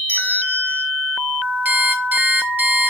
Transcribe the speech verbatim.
(no speech)